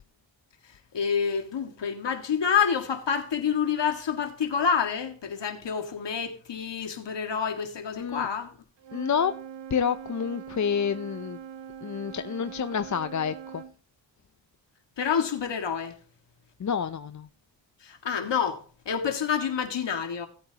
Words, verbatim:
E dunque, immaginario fa parte di un universo particolare? Per esempio fumetti, supereroi, queste cose Mm, qua? no, però comunque mm, mm, cioè, non c'è una saga, ecco. Però è un supereroe. No, no, no. Ah, no, è un personaggio immaginario.